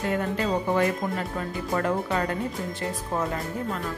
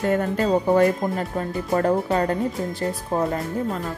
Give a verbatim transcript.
లేదంటే ఒకవైపు ఉన్నటువంటి పొడవు కాడని తుంచేసుకోవాలండి. మన